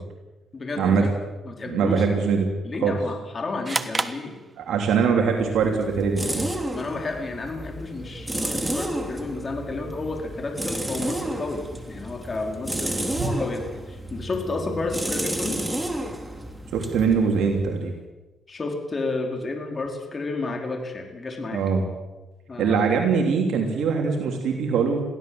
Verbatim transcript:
بجد عامة ما ما بتحبوش؟ بحبش ريدت ليه يا خالص، عم؟ حرام عليك يا عم، ليه؟ عشان انا ما بحبش بايرتس اوف ذا كاريبيان. ما انا بحب، يعني انا ما بحبش، مش مش برضه كريم، بس انا بكلمك هو ككاركتر، هو ممثل قوي، يعني هو كممثل هو قوي. انت شفت اصلا بارس اوف كاريبيان؟ شفت منه جزئين تقريبا. شفت جزئين من بارس اوف كاريبيان، ما عجبكش يعني، ما جاش معاك؟ اه اللي آه. عجبني ليه كان في واحد اسمه سليبي هولو،